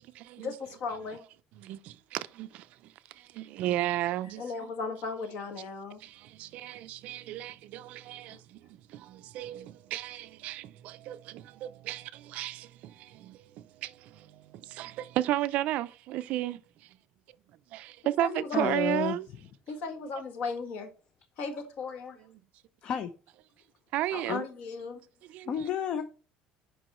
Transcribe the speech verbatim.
just was scrolling. Yeah. And then was on the phone with John L. What's wrong with John L? Is he? What's up, Victoria? He said he was on his way in here. Hey, Victoria. Hi. How are you? How are you? I'm good.